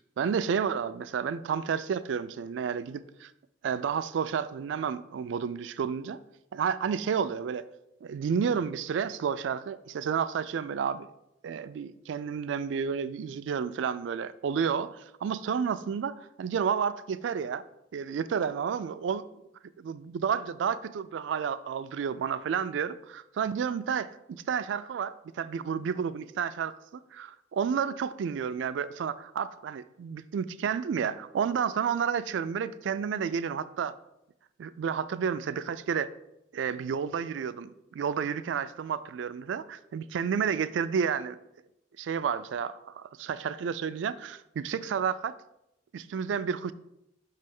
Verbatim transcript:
Ben de şey var abi, mesela ben tam tersi yapıyorum seninle, yani gidip e, daha slow şarkı dinlemem modum düşük olunca. Yani ha- hani şey oluyor böyle, e, dinliyorum bir süre slow şarkı, işte Sezen Aksu açıyorum böyle abi, e, bir kendimden bir böyle bir üzülüyorum falan, böyle oluyor. Ama sonrasında hani diyorum abi artık yeter ya. Yani yeter yani, anladın mı? O, bu daha daha kötü bir hale aldırıyor bana falan diyorum. Sonra diyorum bir tane iki tane şarkı var. Bir tane bir, grup, bir grubun iki tane şarkısı. Onları çok dinliyorum yani, böyle sonra artık hani bittim tükendim ya. Ondan sonra onları açıyorum, böyle bir kendime de geliyorum. Hatta böyle hatırlıyorum, mesela birkaç kere e, bir yolda yürüyordum. Yolda yürürken açtığımı hatırlıyorum mesela. Bir kendime de getirdi yani. Şey var mesela, şarkıyı da söyleyeceğim. Yüksek Sadakat, üstümüzden bir kuş